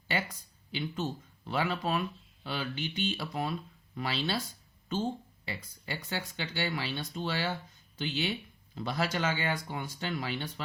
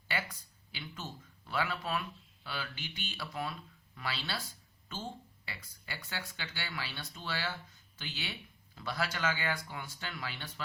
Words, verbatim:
x into one upon D T upon minus two x, x x cut गए, minus two आया तो ये बाहर चला गया एज कांस्टेंट, माइनस वन